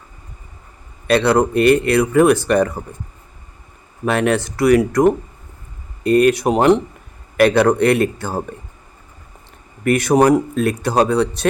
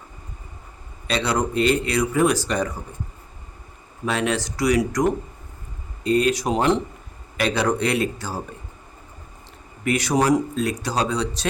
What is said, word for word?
এগারো এ এর উপরেও স্কোয়ার হবে, মাইনাস টু ইন্টু এ সমান এগারো এ লিখতে হবে, বি সমান লিখতে হবে হচ্ছে